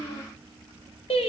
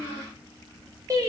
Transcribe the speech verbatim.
(no speech)